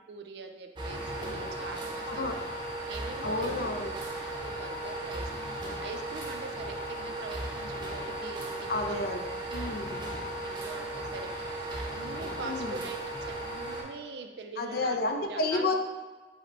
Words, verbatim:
పానీపూరి అని చెప్పేసి, చాట్ ఆ! మసాలా ఏవేవో అవునవును. ఈ burger, ice cream. Ice cream అంటే సెలెక్టివ్‌గా ప్రయత్నించడం ఒకటి అదే. తినాలి. అదే. హ్మ్. ఇంట్లో అంటే సెలెక్ట్ అన్నీ ఫాస్ట్ హ్మ్. ఫుడ్ ఐటెమ్సే. అన్నీ పెళ్ళిళ్ళలో అదే. అదే. అన్ని అంటే పెళ్లి రకాలు భోజ